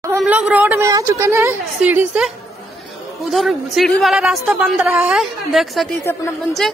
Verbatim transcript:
अब हम लोग रोड में आ चुके हैं सीढ़ी से, उधर सीढ़ी वाला रास्ता बंद रहा है, देख सकी थे अपना बच्चे।